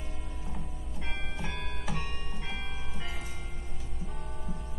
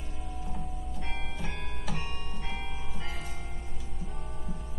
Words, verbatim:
(no speech)